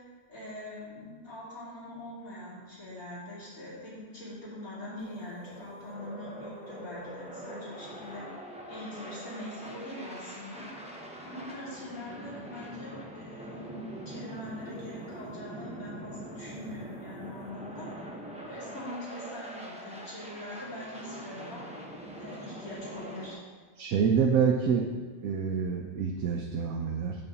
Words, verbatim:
Eee, alt anlamı olmayan şeylerde, işte, tek içerikli bunlardan değil yani. Çok alt anlamı yoktur belki de. Hani, sadece bir şekilde eğitilirse neyse olur ya aslında. Bu tarz şeylerde bence, eee, kelimelerlere gerek kalacağını ben fazla düşünmüyorum yani o anlamda. Eee, sanat vesaire gibi içeriklerde belki bir süre daha, eee, ihtiyaç olabilir. Şeyde belki, eee, ihtiyaç devam eder.